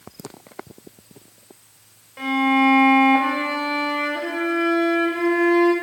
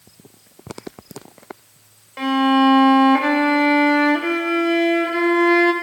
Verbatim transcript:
(no speech)